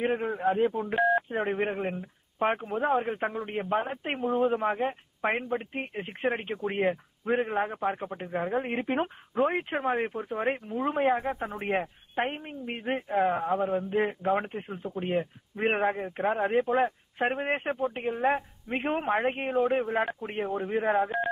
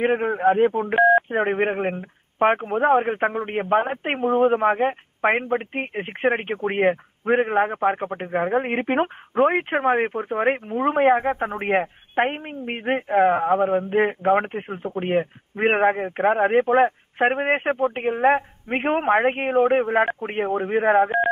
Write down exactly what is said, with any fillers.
வீரர்கள் அதே போன்று வீரர்கள் பார்க்கும்போது அவர்கள் தங்களுடைய பலத்தை முழுவதுமாக பயன்படுத்தி சிக்ஸர் அடிக்கக்கூடிய வீரர்களாக பார்க்கப்பட்டிருக்கிறார்கள். இருப்பினும் ரோஹித் சர்மாவை பொறுத்தவரை முழுமையாக தன்னுடைய டைமிங் மீது அவர் வந்து கவனத்தை செலுத்தக்கூடிய வீரராக இருக்கிறார். அதே போல சர்வதேச போட்டிகள்ல மிகவும் அழகியலோடு விளையாடக்கூடிய ஒரு வீரராக